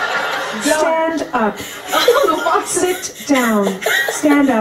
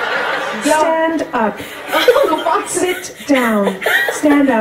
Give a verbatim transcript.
Stand up. Sit down. Stand up.